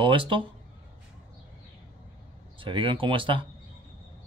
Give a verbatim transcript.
Todo esto, ¿se fijan cómo está?